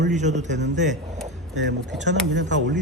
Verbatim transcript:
올리셔도 되는데 네, 뭐 귀찮으면 그냥 다 올리